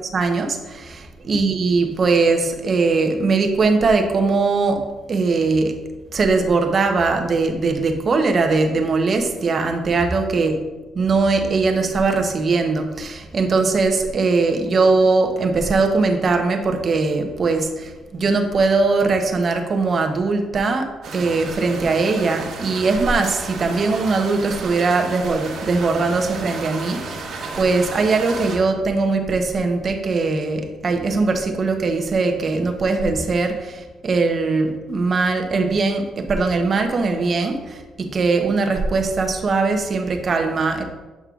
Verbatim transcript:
años y pues eh, me di cuenta de cómo eh, se desbordaba de, de, de cólera, de, de molestia ante algo que no, ella no estaba recibiendo. Entonces eh, yo empecé a documentarme porque pues yo no puedo reaccionar como adulta eh, frente a ella, y es más, si también un adulto estuviera desbordándose frente a mí, pues hay algo que yo tengo muy presente, que hay, es un versículo que dice que no puedes vencer el mal, el bien, perdón, el mal con el bien, y que una respuesta suave siempre calma